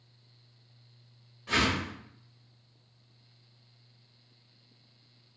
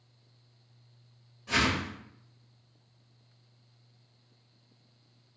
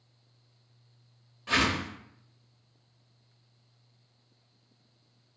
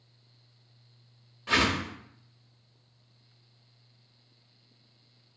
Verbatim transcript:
(no speech)